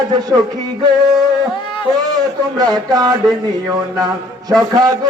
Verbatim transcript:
সখী গো ও তোমরা কাঁদ নিও না সখা গো।